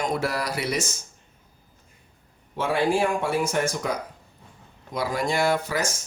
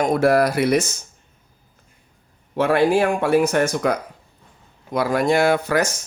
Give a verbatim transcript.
Udah rilis. Warna ini yang paling saya suka. Warnanya fresh,